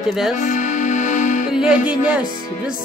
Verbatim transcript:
Lėdinės vis